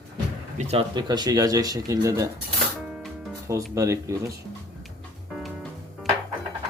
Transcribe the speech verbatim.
Bir tatlı kaşığı gelecek şekilde de toz biber ekliyoruz.